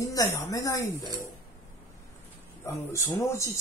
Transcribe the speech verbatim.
みんなやめないんだよ。あのそのうち